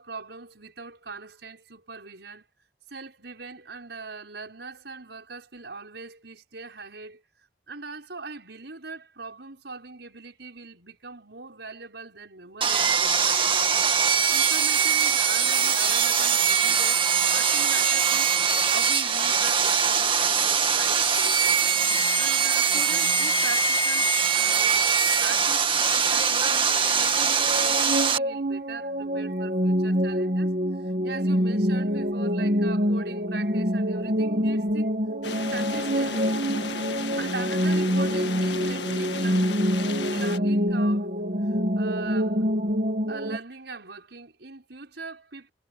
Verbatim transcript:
problems without constant supervision, self-driven, and uh, learners and workers will always be stay ahead. And also, I believe that problem-solving ability will become more valuable than memory skills because information is already available everywhere. What will matter is how we use that information with right skills. And uh, students who practical uh, practice critical thinking regularly will better prepared for future challenges. As you mentioned before, like uh, coding practice and everything needs the consistency. And another important thing is the belonging, belonging of uh, uh, learning and working in future. People